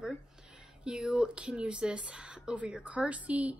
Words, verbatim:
You can use this over your car seat.